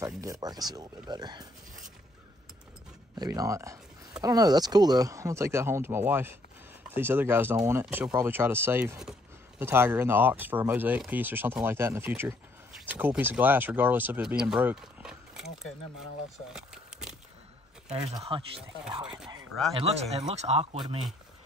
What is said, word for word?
If I can get it where I can see a little bit better. Maybe not. I don't know. That's cool, though. I'm going to take that home to my wife. If these other guys don't want it, she'll probably try to save the tiger and the ox for a mosaic piece or something like that in the future. It's a cool piece of glass, regardless of it being broke. Okay, never mind. I'll let that. There's a hutch sticking out right there. Right it looks there. It looks aqua to me.